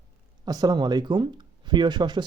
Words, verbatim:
আসসালামু আলাইকুম প্রিয় ষষ্ঠ